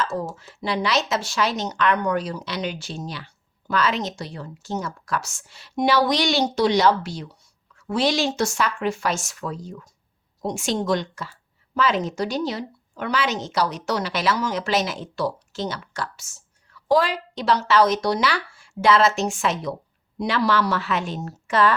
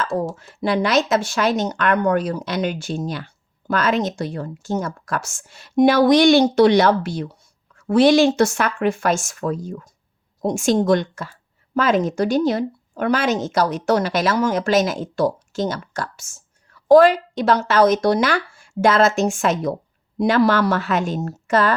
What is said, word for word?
tao na Knight of Shining Armor yung energy niya. Maaring ito yun, King of Cups, na willing to love you, willing to sacrifice for you. Kung single ka, maaring ito din yun. Or maaring ikaw ito na kailangan mong i-apply na ito, King of Cups. Or ibang tao ito na darating sa'yo na mamahalin ka